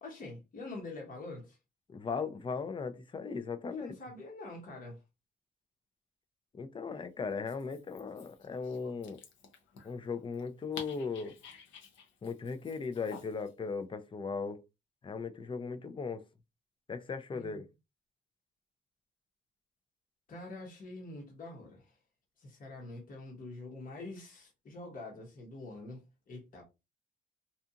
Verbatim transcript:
Oxê, e o nome dele é Valorant? Val, Valorant, isso aí, Oxe, eu não exatamente. sabia não, cara. Então é, cara, é realmente é, uma- é um, um jogo muito, muito requerido aí pela, pelo pessoal. Realmente um jogo muito bom. O que é que você achou Uhum. dele? Cara, eu achei muito da hora. Sinceramente, é um dos jogos mais jogados, assim, do ano e tal.